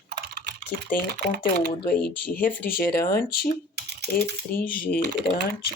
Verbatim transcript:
que tem o conteúdo aí de refrigerante, refrigerante